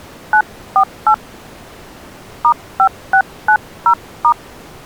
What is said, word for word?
(no speech)